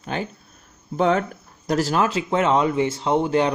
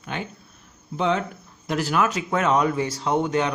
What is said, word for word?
right? But that is not required always. How they are